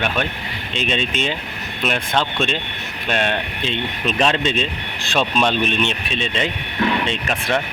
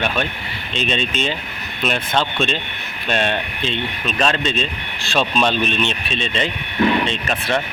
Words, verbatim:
করা হয়। এই গাড়িতে সাফ করে এই গার্বেগে সব মালগুলো নিয়ে ফেলে দেয় এই কাঁচরা।